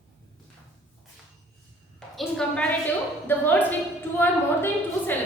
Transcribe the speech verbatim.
In comparative, the words with two or more than two syllables